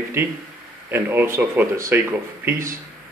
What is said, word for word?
safety and also for the sake of peace.